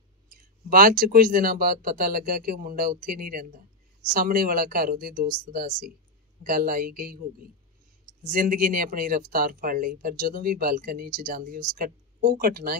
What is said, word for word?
ਬਾਅਦ ਚ ਕੁਝ ਦਿਨਾਂ ਬਾਅਦ ਪਤਾ ਲੱਗਾ ਕਿ ਉਹ ਮੁੰਡਾ ਉੱਥੇ ਨਹੀਂ ਰਹਿੰਦਾ, ਸਾਹਮਣੇ ਵਾਲਾ ਘਰ ਉਹਦੇ ਦੋਸਤ ਦਾ ਸੀ। ਗੱਲ ਆਈ ਗਈ ਹੋ ਗਈ। ਜ਼ਿੰਦਗੀ ਨੇ ਆਪਣੀ ਰਫ਼ਤਾਰ ਫੜ ਲਈ, ਪਰ ਜਦੋਂ ਵੀ ਬਾਲਕਨੀ 'ਚ ਜਾਂਦੀ ਉਸ ਘਟ ਉਹ ਘਟਨਾ